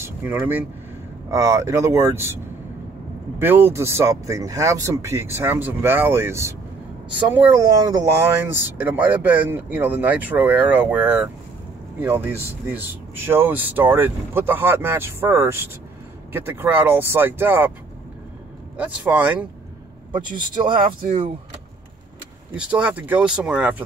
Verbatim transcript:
You know what I mean? Uh, in other words, build to something, have some peaks, have some valleys. Somewhere along the lines, and it might have been, you know, the Nitro era where, you know, these these shows started, put the hot match first, get the crowd all psyched up. That's fine, but you still have to, you still have to go somewhere after